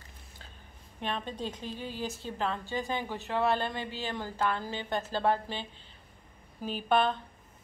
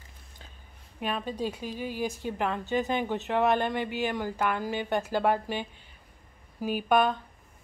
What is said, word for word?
यहाँ पे देख लीजिए, ये इसकी ब्रांचेस हैं। गुजरांवाला में भी है, मुल्तान में, फैसलाबाद में, नीपा